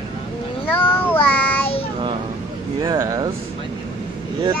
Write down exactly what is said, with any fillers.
No, why? Uh, yes. It